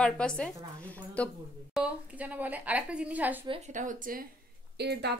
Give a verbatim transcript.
পারপাসে। তো কি যেন বলে, আর একটা জিনিস আসবে, সেটা হচ্ছে এর দাঁত